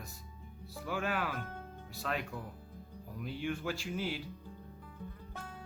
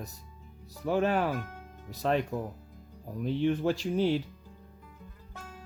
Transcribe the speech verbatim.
Slow down. Recycle. Only use what you need.